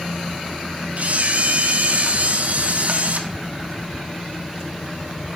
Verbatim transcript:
(no speech)